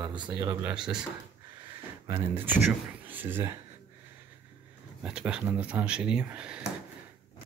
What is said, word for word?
Aranızda yığa bilərsiniz. Mən indi düşüm sizə mətbəxlə də tanış edeyim.